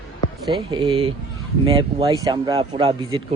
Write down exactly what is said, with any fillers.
সে এই map wise আমরা পুরা ভিজিট